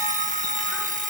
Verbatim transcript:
(no speech)